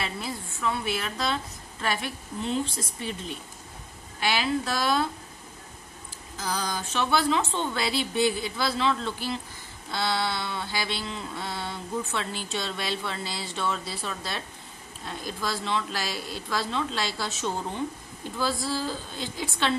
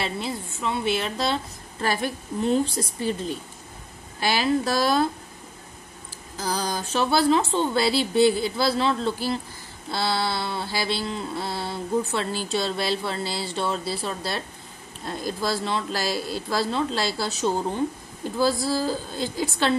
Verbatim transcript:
That means from where the traffic moves speedily, and the uh, shop was not so very big. It was not looking uh, having uh, good furniture, well furnished, or this or that. Uh, it was not like it was not like a showroom. It was uh, it, its condition